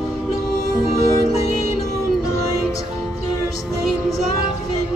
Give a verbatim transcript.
Lonely, lonely night, there's things I've been